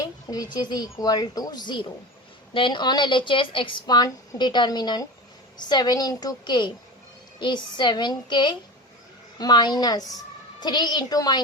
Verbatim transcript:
which is equal to zero. Then on L H S, expand determinant. seven into k is seven k minus three into minus